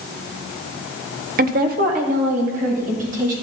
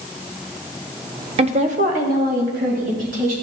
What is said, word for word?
And therefore I know I incur the imputation